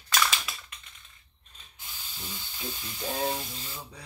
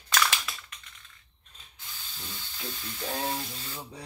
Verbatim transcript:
Just get these ends a little bit.